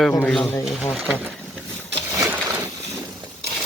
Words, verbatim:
Ми його так